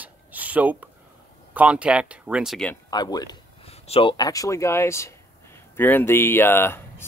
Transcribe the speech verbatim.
soap, contact, rinse again. I would. So actually, guys, if you're in the uh,